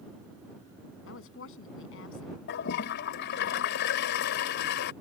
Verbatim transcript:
I was fortunately absent.